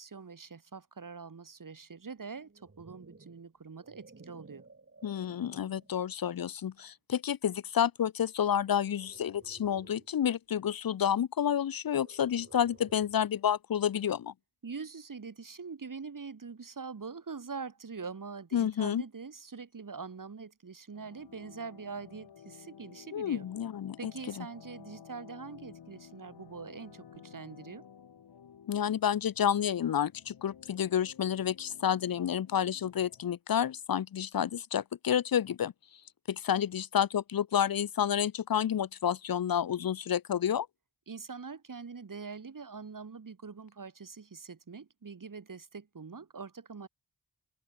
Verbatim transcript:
Koordinasyon ve şeffaf karar alma süreçleri de topluluğun bütünlüğünü korumada etkili oluyor. Hımm, evet, doğru söylüyorsun. Peki fiziksel protestolarda yüz yüze iletişim olduğu için birlik duygusu daha mı kolay oluşuyor yoksa dijitalde de benzer bir bağ kurulabiliyor mu? Yüz yüze iletişim güveni ve duygusal bağı hızla artırıyor ama Hı hı. dijitalde de sürekli ve anlamlı etkileşimlerle benzer bir aidiyet hissi gelişebiliyor. Hımm, yani Peki etkili. sence dijitalde hangi etkileşimler bu bağı en çok güçlendiriyor? Yani bence canlı yayınlar, küçük grup video görüşmeleri ve kişisel deneyimlerin paylaşıldığı etkinlikler sanki dijitalde sıcaklık yaratıyor gibi. Peki sence dijital topluluklarda insanlar en çok hangi motivasyonla uzun süre kalıyor? İnsanlar kendini değerli ve anlamlı bir grubun parçası hissetmek, bilgi ve destek bulmak, ortak amaç